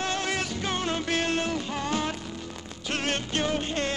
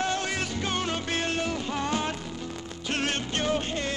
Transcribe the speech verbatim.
Oh, it's gonna be a little hard to lift your head.